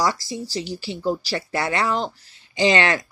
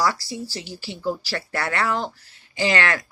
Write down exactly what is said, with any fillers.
Boxing, so you can go check that out. And